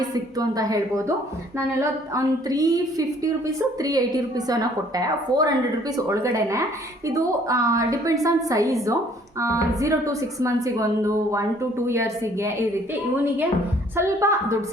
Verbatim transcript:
ಸಿಕ್ತು ಅಂತ ಹೇಳ್ಬೋದು. ನಾನೆಲ್ಲ ಒಂದು three fifty rupees three eighty ರುಪೀಸನ್ನು ಕೊಟ್ಟೆ, ಫೋರ್ ಹಂಡ್ರೆಡ್ ರುಪೀಸ್ ಒಳಗಡೆನೆ. ಇದು depends on size, zero to six ಮಂತ್ಸಿಗೆ ಒಂದು, ಒನ್ ಟು ಟೂ ಇಯರ್ಸಿಗೆ ಈ ರೀತಿ. ಇವನಿಗೆ ಸ್ವಲ್ಪ ದೊಡ್ಡ